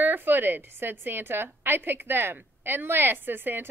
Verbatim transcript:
Fur-footed, said Santa. I picked them. And last, says Santa.